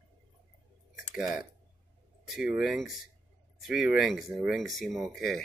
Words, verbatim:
It's got two rings, three rings, and the rings seem okay.